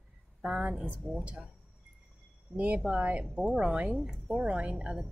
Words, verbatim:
Barn is water. Nearby Boroin, Boroin are the